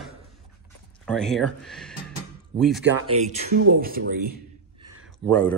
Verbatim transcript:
right here. We've got a two oh three rotor.